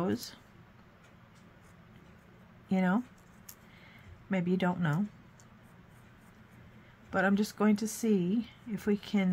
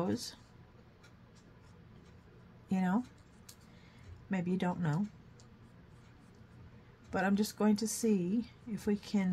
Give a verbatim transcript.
You know, maybe you don't know, but I'm just going to see if we can